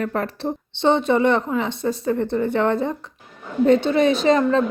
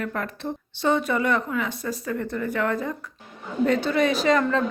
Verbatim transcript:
Partha. So চলো এখন আস্তে আস্তে ভেতরে যাওয়া যাক। ভেতরে এসে আমরা